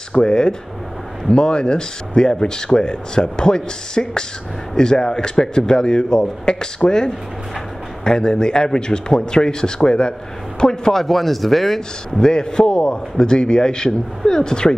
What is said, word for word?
squared minus the average squared. So zero point six is our expected value of x squared, and then the average was zero point three, so square that. zero point five one is the variance, therefore the deviation, well, to three